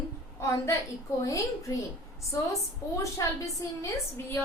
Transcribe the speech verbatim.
on the echoing dream. So sports shall be seen means we